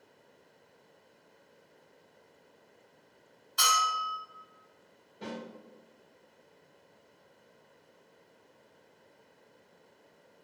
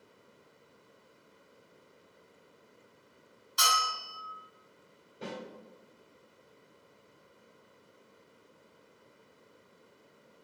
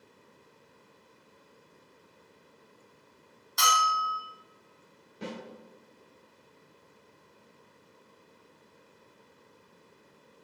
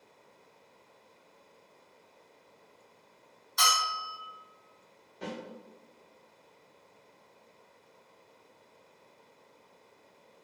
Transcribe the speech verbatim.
(no speech)